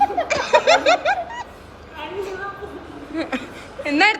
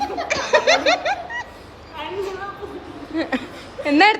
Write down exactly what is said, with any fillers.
എന്നാ